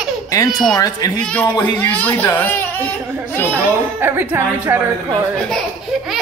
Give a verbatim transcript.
in Torrance, and he's doing what he usually does. So go. Every time we try to record.